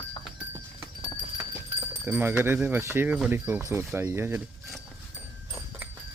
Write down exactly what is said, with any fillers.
ਤੇ ਮਗਰ ਇਹਦੇ ਵੱਛੀ ਵੀ ਬੜੀ ਖੂਬਸੂਰਤ ਆਈ ਆ ਜਿਹੜੀ।